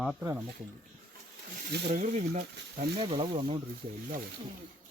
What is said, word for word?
മാത്രമേ നമുക്കുള്ളൂ. ഈ പ്രകൃതി പിന്നെ തന്നെ വിളവ് തന്നുകൊണ്ടിരിക്കുക എല്ലാ വർഷവും.